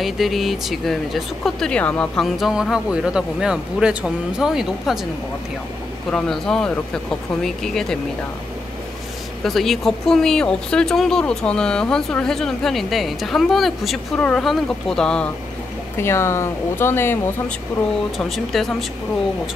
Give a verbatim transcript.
아이들이 지금 이제 수컷들이 아마 방정을 하고 이러다 보면 물의 점성이 높아지는 것 같아요. 그러면서 이렇게 거품이 끼게 됩니다. 그래서 이 거품이 없을 정도로 저는 환수를 해주는 편인데, 이제 한 번에 구십 퍼센트를 하는 것보다 그냥 오전에 뭐 삼십 퍼센트, 점심 때 삼십 퍼센트, 뭐